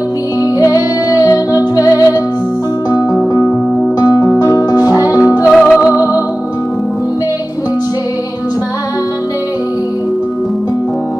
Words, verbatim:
me in a dress and don't make me change my